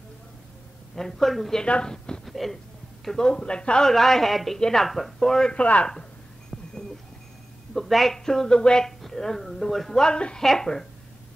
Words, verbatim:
and couldn't get up and to go for the cows. I had to get up at four o'clock, go back through the wet, and there was one heifer